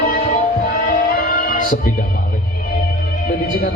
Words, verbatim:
sepindah malih.